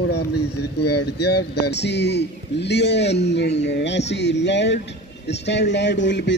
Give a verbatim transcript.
is required there. Then see Leon Rasi Lord, Star Lord will be